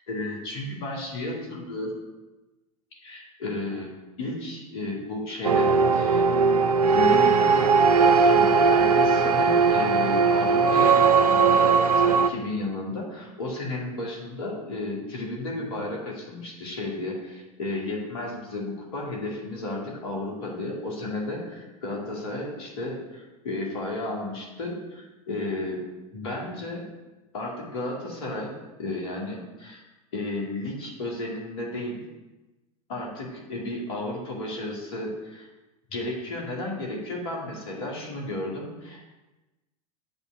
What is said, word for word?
E, çünkü ben şeyi hatırlıyorum. E, ilk e, bu şeylerin Eurovision Song'un e, Avrupa'ya gittiğinde mesela iki bin yılında o senenin başında e, tribünde bir bayrak açılmıştı şey diye. E, yetmez bize bu kupa, hedefimiz artık Avrupa diye. O senede Galatasaray işte UEFA'yı almıştı. E, bence artık Galatasaray e, yani e, lig özelinde değil, artık e, bir Avrupa başarısı gerekiyor. Neden gerekiyor? Ben mesela şunu gördüm.